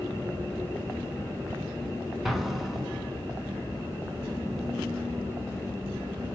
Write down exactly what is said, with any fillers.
(no speech)